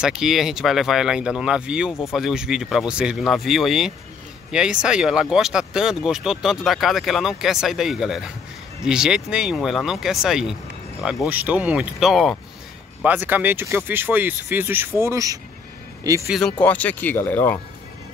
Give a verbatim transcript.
Essa aqui a gente vai levar ela ainda no navio. Vou fazer os vídeos para vocês do navio aí. E é isso aí, ó. Ela gosta tanto, gostou tanto da casa que ela não quer sair daí, galera. De jeito nenhum, ela não quer sair. Ela gostou muito. Então, ó, basicamente o que eu fiz foi isso. Fiz os furos e fiz um corte aqui, galera, ó.